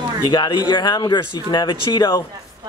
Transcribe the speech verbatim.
You gotta eat your hamburger so you can have a Cheeto.